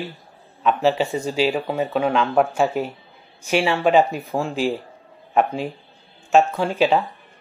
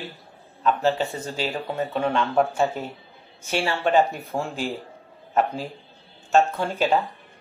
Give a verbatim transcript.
আপনার কাছে যদি এরকমের কোনো নাম্বার থাকে সেই নাম্বারে আপনি ফোন দিয়ে আপনি তাৎক্ষণিক এটা